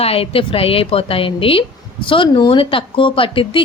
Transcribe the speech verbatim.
అయితే ఫ్రై అయిపోతాయండి. సో నూనె తక్కువ పట్టిద్ది,